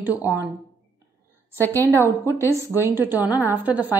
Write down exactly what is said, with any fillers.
to on. Second output is going to turn on after the five